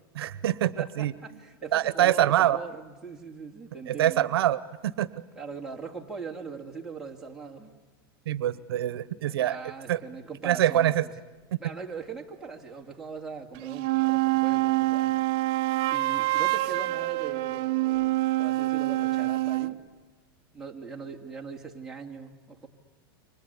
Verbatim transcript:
Sí, está, Ese está sabor, ese desarmado, sabor. Sí, sí, sí, sí, te está entiendo. desarmado. Claro, claro, arroz con pollo, ¿no? El verdecito pero desarmado. Sí, pues eh, yo decía, Ah, es que no hay ¿qué clase de Juan es comparación. este? Claro, no hay- es que no hay comparación. Pues, ¿cómo vas a comparar un, un arroz con pollo con un Juan? Y, y no te quedó nada de, por así decirlo, de la charapa ahí. No, ya, no, di- ya no dices ñaño. Ojo.